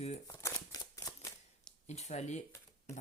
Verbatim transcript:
que il fallait